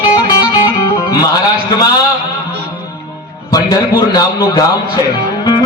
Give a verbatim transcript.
મહારાષ્ટ્રમાં પંઢરપુર નામનું ગામ છે.